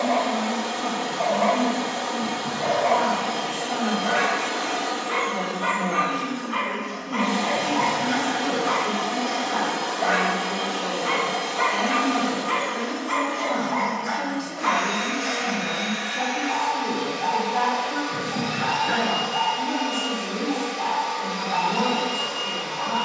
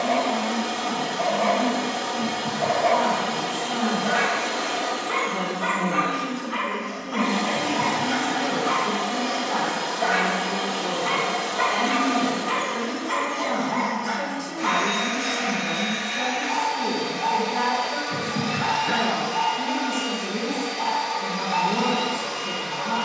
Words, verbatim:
Well, humans see balloons, they have warnings, they can pop